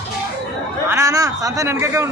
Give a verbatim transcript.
అన్నా అన్నా సంతాన్ వెనకకే